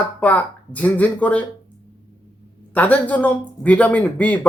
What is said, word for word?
হাত পা ঝিনঝিন করে, তাদের জন্য ভিটামিন বি